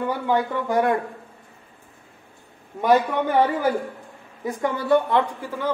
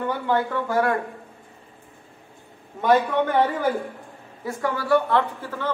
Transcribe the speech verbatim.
One micro farad. Micro में एरी value, इसका मतलब अर्थ कितना